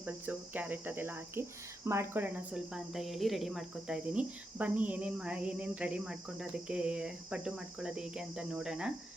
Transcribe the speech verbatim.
Vegetables carrot ಅದೆಲ್ಲ ಹಾಕಿ ಮಾಡ್ಕೊಳ್ಳೋಣ ಸ್ವಲ್ಪ ಅಂತ ಹೇಳಿ ರೆಡಿ ಮಾಡ್ಕೊತಾ ಇದ್ದೀನಿ. ಬನ್ನಿ ಏನೇನು ಮಾ ಏನೇನು ರೆಡಿ ಮಾಡಿಕೊಂಡು ಅದಕ್ಕೆ ಪಡ್ಡು ಮಾಡ್ಕೊಳ್ಳೋದು ಹೇಗೆ ಅಂತ ನೋಡೋಣ.